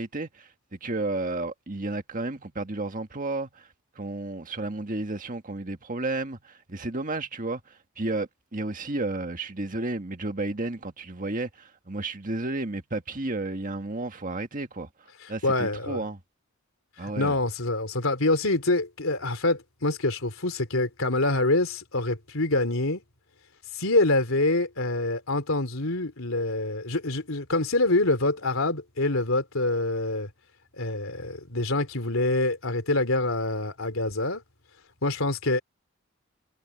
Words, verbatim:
réalité, c'est que euh, il y en a quand même qui ont perdu leurs emplois, qui ont- sur la mondialisation, qui ont eu des problèmes, et c'est dommage, tu vois. Puis euh, il y a aussi, euh, je suis désolé, mais Joe Biden, quand tu le voyais, moi je suis désolé, mais papy, euh, il y a un moment, faut arrêter, quoi. Là, Ouais, c'était trop, ouais. hein. Ah ouais. Non, c'est ça, on s'entend. Puis aussi, tu sais, euh, en fait, moi, ce que je trouve fou, c'est que Kamala Harris aurait pu gagner si elle avait euh, entendu le. je- je- je- comme si elle avait eu le vote arabe et le vote euh, euh, des gens qui voulaient arrêter la guerre à, à Gaza. Moi, je pense que